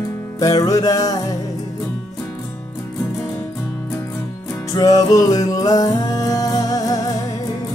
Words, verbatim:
paradise, traveling light.